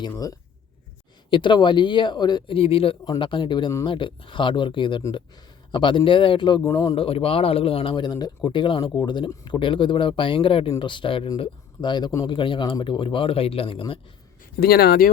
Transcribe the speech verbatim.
ചെയ്യുന്നത്. ഇത്ര വലിയ ഒരു രീതിയിൽ ഉണ്ടാക്കാനായിട്ട് ഇവർ നന്നായിട്ട് ഹാർഡ് വർക്ക് ചെയ്തിട്ടുണ്ട്. അപ്പോൾ അതിൻ്റേതായിട്ടുള്ള ഗുണമുണ്ട്. ഒരുപാട് ആളുകൾ കാണാൻ വരുന്നുണ്ട്. കുട്ടികളാണ് കൂടുതലും. കുട്ടികൾക്ക് ഇതിവിടെ ഭയങ്കരമായിട്ട് ഇൻട്രസ്റ്റ് ആയിട്ടുണ്ട്. അതായത് ഇതൊക്കെ നോക്കിക്കഴിഞ്ഞാൽ കാണാൻ പറ്റും. ഒരുപാട് ഹൈറ്റിലാണ് നിൽക്കുന്നത്. ഇത് ഞാൻ ആദ്യം